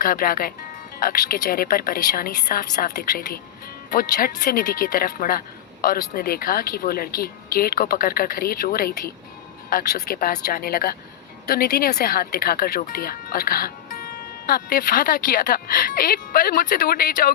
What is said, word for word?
घबरा गए। अक्ष के चेहरे पर परेशानी साफ साफ दिख रही थी। वो झट से निधि की तरफ मुड़ा और उसने देखा कि वो लड़की गेट को पकड़कर खड़ी रो रही थी। अक्ष उसके पास जाने लगा तो निधि ने उसे हाथ दिखाकर रोक दिया और कहा, आपने वादा किया था, एक पल मुझसे दूर नहीं जाओगे।